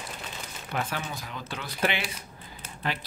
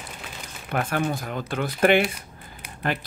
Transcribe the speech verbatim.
Pasamos a otros tres. Aquí